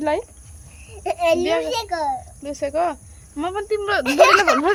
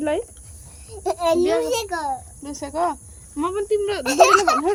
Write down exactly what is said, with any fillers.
लाई लुसेको लुसेको म पनि तिम्रो